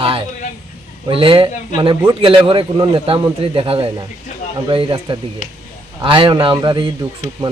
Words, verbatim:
আয় হইলে মানে বুট গেলে পরে কোনো নেতা মন্ত্রী দেখা যায় না আমরা এই রাস্তার দিকে আয়ও না আমরা এই দুঃখ সুখ